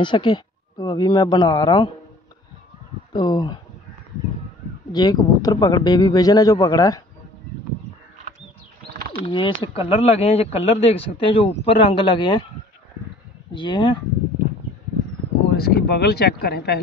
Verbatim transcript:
सके तो अभी मैं बना रहा हूँ। तो ये कबूतर पकड़ बेबी पिजन है जो पकड़ा है, ये इसे कलर लगे हैं, ये कलर देख सकते हैं जो ऊपर रंग लगे हैं ये हैं, और इसकी बगल चेक करें पहले।